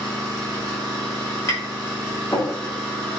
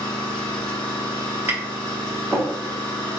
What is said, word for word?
(no speech)